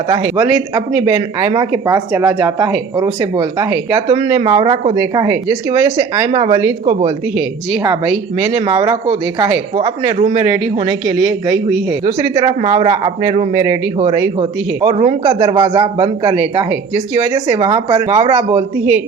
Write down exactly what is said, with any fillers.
है। वलीद अपनी बहन आयमा के पास चला जाता है और उसे बोलता है, क्या तुमने मावरा को देखा है? जिसकी वजह से आयमा वलीद को बोलती है, जी हाँ भाई, मैंने मावरा को देखा है, वो अपने रूम में रेडी होने के लिए गई हुई है। दूसरी तरफ मावरा अपने रूम में रेडी हो रही होती है और रूम का दरवाजा बंद कर लेता है, जिसकी वजह से वहाँ पर मावरा बोलती है,